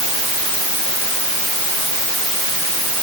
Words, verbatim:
(no speech)